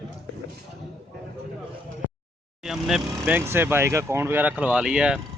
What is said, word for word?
हमने बैंक से भाई का अकाउंट वगैरह खुलवा लिया है।